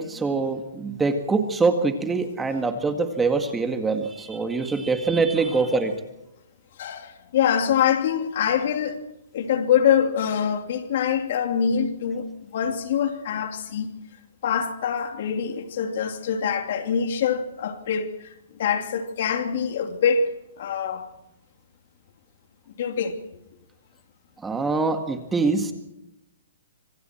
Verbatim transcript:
So they cook so quickly and absorb the flavors really well. So you should definitely go for it. Yeah, so I think I will it a good uh, weeknight uh, meal too. Once you have see pasta ready, it's a just that uh, initial uh, prep that's uh, can be a bit uh, daunting. Uh, it is